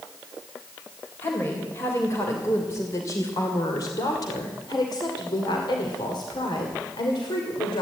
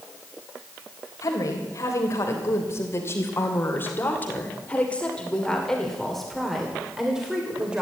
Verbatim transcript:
Henry, having caught a glimpse of the chief armorer's daughter, had accepted without any false pride, and had frequently dropped